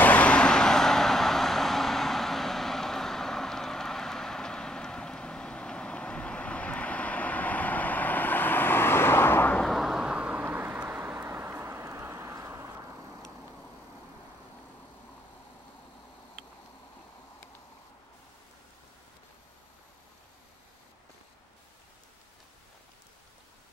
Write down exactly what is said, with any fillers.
(no speech)